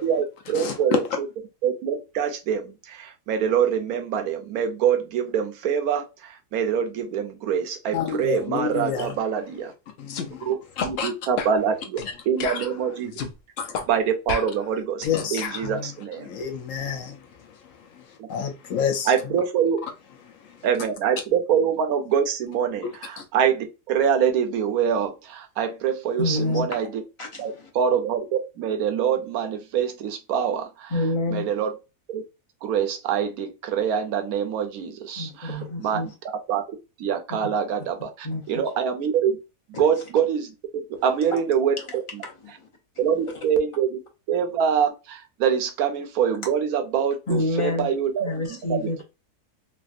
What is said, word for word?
touch them. May the Lord remember them. May God give them favor. May the Lord give them grace. I pray, Marata Baladia. In the name of Jesus, by the power of the Holy Ghost, yes. In Jesus' name. Amen. God bless you. I pray for you. Amen. I pray for you, woman of God, Simone. I declare, let it be well. I pray for you, Simone. I declare, by the power of the Holy Ghost, may the Lord manifest His power. Amen. May the Lord grace. I declare in the name of Jesus. You know, I am hearing God. God is. I'm hearing the word. God is saying the favor that is coming for you. God is about to favor you.